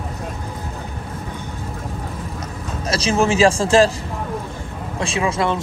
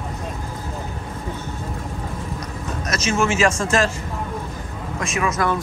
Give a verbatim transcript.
Eqin vë mi dja sënter, po shirosh në